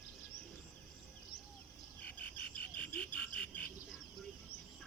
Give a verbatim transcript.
จากบริษัท